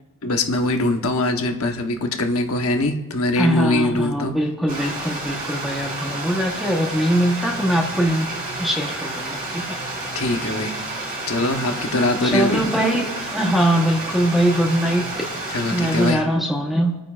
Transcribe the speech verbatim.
बस मैं वही ढूंढता हूँ, आज मेरे पास अभी कुछ करने को है नहीं तो मैं हाँ रेड मूवी ढूंढता हाँ, हूँ। बिल्कुल बिल्कुल बिल्कुल भाई, आप ढूंढो जाके, अगर नहीं मिलता तो मैं आपको लिंक शेयर कर दूंगा, ठीक है। ठीक है भाई, चलो आपकी तो रात हो रही होगी। चलो भाई, हाँ बिल्कुल भाई, गुड नाइट। चलो ठीक मैं है भी भाई। जा रहा हूँ सोने।